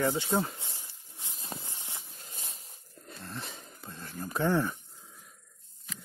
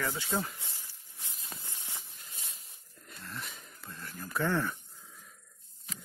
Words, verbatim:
Рядышком. Повернем камеру.